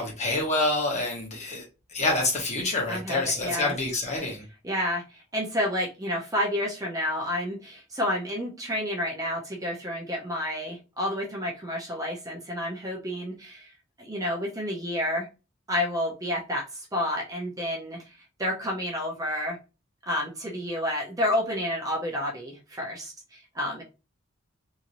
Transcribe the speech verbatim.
They pay well, and eh yeah, that's the future I right there, haven't so that's yeah. gotta be exciting. Yeah, and so, like, you know, five years from now, I'm so I'm in training right now to go through and get my all the way through my commercial license, and I'm hoping, you know, within the year, I will be at that spot, and then they're coming over, um, to the US they're opening in Abu Dhabi first, um